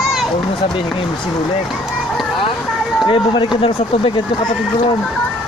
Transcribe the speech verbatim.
Huwag mo sabihin ngayon, sinulik. Ha? Eh, bumalik ka na rin sa tubig. Ito kapatid ko ron.